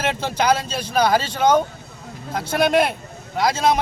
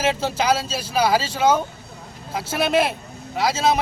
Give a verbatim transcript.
challenge చేసిన హరీష్ రావు తక్షణమే రాజీనామా